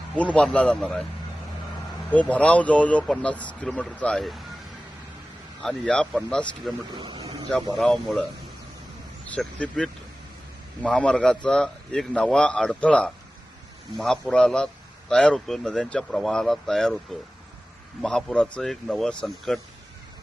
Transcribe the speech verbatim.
Pool बांधला जाणार आहे. तो भराव जवळजवळ पन्नास किलोमीटरचा आहे आणि या पन्नास किलोमीटरच्या भरावामुळं शक्तीपीठ महामार्गाचा एक नवा अडथळा महापुराला तयार होतो, नद्यांच्या प्रवाहाला तयार होतो. महापुराचं एक नवं संकट